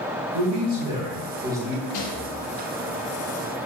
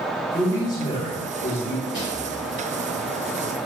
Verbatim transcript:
Louise Miller is weak.